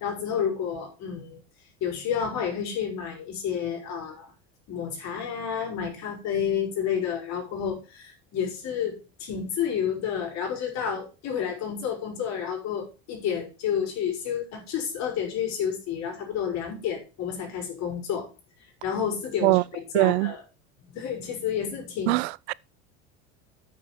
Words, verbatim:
然后之后如果嗯有需要的话，也会去买一些呃抹茶呀、买咖啡之类的，然后过后也是挺自由的，然后就到又回来工作工作，然后过后一点就去休啊，是十二点就去休息，然后差不多两点我们才开始工作，然后四点我就回家了。对，其实也是挺。